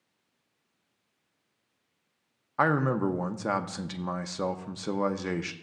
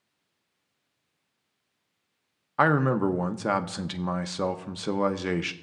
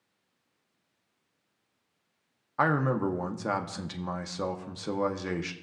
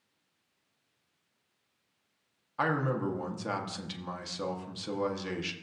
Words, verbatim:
I remember once absenting myself from civilization